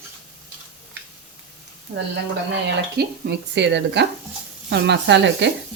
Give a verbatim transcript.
അതെല്ലാം കൂടെ ഒന്ന് ഇളക്കി മിക്സ് ചെയ്തെടുക്കാം. മസാലയൊക്കെ